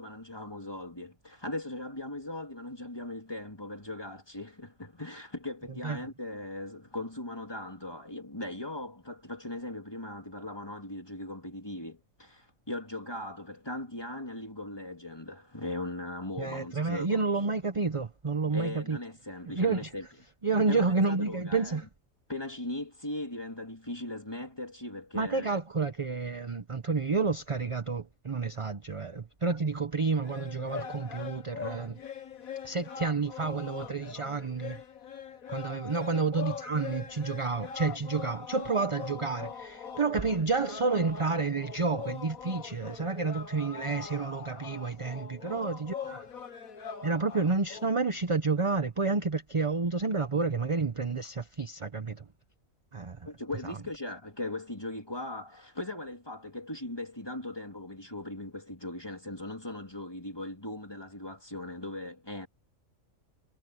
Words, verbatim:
ma non c'avevamo soldi. Adesso ce abbiamo i soldi, ma non ci abbiamo il tempo per giocarci, perché effettivamente s- consumano tanto. Io, beh, io fa- ti faccio un esempio, prima ti parlavo, no, di videogiochi competitivi. Io ho giocato per tanti anni a League of Legends, è un uh, MOBA, È non so se tremendo. lo Io non l'ho mai conosci. capito, non l'ho mai E non capito. è semplice, Io non non è gio- semplice. io non È una gioco che mezza non dica, droga, pensa. eh. Appena ci inizi diventa difficile smetterci Ma te perché... calcola che, mm, Antonio, io l'ho scaricato, non esagero, eh, però ti dico prima, quando giocavo al computer, eh, sette anni fa, quando avevo tredici anni, quando avevo, no, quando avevo dodici anni, ci giocavo, cioè ci giocavo, ci ho provato a giocare, però capì, già il solo entrare nel gioco è difficile, sarà che era tutto in inglese, io non lo capivo ai tempi, però ti giuro, era proprio, non ci sono mai riuscito a giocare, poi anche perché ho avuto sempre la paura che magari mi prendesse a fissa, capito? Eh, Cioè, quel rischio pesante. c'è perché questi giochi qua. Poi sai qual è il fatto? È che tu ci investi tanto tempo, come dicevo prima, in questi giochi, cioè nel senso non sono giochi tipo il Doom della situazione dove